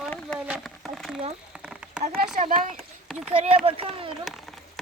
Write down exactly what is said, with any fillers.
Böyle açacağım. Arkadaşlar ben yukarıya bakamıyorum.